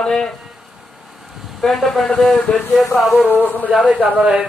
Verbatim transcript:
ने पिंड पिंड दे विच भरावो रोस मुजाहरे चल रहे